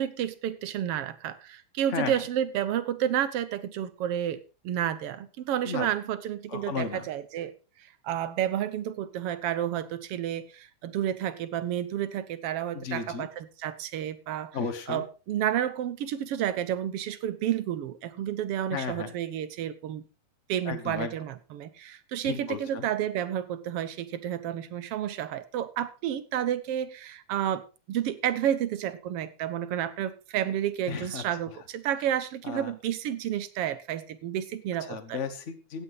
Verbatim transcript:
একটা এক্সপেকটেশন না রাখা। কেউ যদি হ্যাঁ, আসলে ব্যবহার করতে না চায় তাকে জোর করে না দেয়া। কিন্তু অনেক না, সময় আনফরচুনেটলি কিন্তু কখনোই দেখা না। যায় যে আ ব্যবহার কিন্তু করতে হয়। কারো হয়তো ছেলে আ দূরে থাকে বা মেয়ে দূরে থাকে তারা হয়তো জি, টাকা জি, পাঠাতে চাচ্ছে বা আ অবশ্যই। নানারকম কিছু, কিছু জায়গায় যেমন বিশেষ করে বিলগুলো এখন কিন্তু দেওয়া অনেক হ্যাঁ, সহজ হ্যাঁ, হয়ে গিয়েছে এরকম পেমেন্ট একদম, ওয়ালেট এর একদম। মাধ্যমে। তো ঠিক সেক্ষেত্রে কিন্তু বলছেন। তাদের ব্যবহার করতে হয়। সেক্ষেত্রে হয়তো অনেক সময় সমস্যা হয়। তো আপনি তাদেরকে আ যদি অ্যাডভাইস দিতে চান কোন একটা, মনে করেন আপনার ফ্যামিলিরই কেউ একজন আচ্ছা, স্ট্রাগল করছে। তাকে আসলে আ কিভাবে বেসিক জিনিসটা অ্যাডভাইস দিবেন? বেসিক আচ্ছা নিরাপত্তার? বেসিক জিনিস